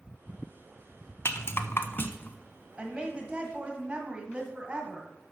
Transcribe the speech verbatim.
And may the dead boy's memory live forever